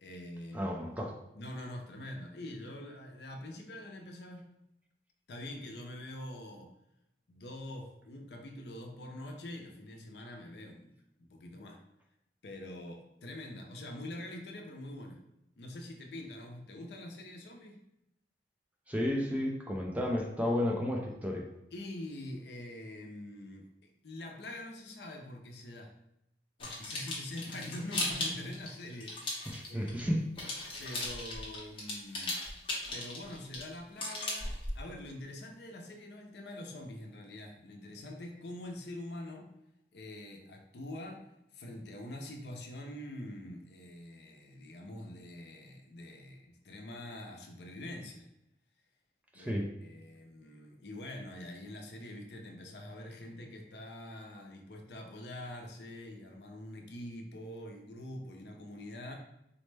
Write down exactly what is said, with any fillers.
Ah, un Eh, montón. no, no, no, es tremenda. Y yo a, a principio de año la empecé a ver. Está bien que yo me veo dos, un capítulo, dos por noche y los fines de semana me veo un, un poquito más. Pero tremenda. O sea, muy larga la historia, pero muy buena. No sé si te pinta, ¿no? ¿Te gustan las series de zombies? Sí, sí, comentame, está buena, ¿cómo es la historia? Y em, la plaga no se sabe por qué se da. Quizás si se sepa esto nunca se ve en la serie. Eh, pero, mm, pero bueno, se da la plaga. A ver, lo interesante de la serie no es el tema de los zombies en realidad. Lo interesante es cómo el ser humano eh, actúa frente a una situación, eh, digamos, de, de extrema supervivencia. Sí, Eh, y bueno, y ahí en la serie, viste, te empezás a ver gente que está dispuesta a apoyarse y armar un equipo y un grupo y una comunidad